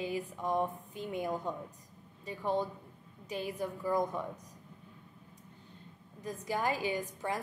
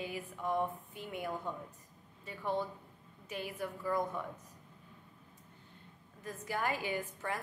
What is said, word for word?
days of femalehood. They're called days of girlhood. This guy is Prince